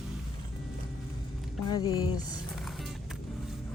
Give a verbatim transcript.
one of these